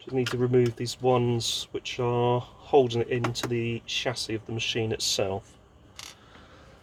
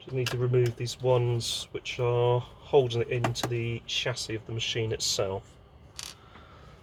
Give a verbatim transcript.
Just need to remove these ones which are holding it into the chassis of the machine itself.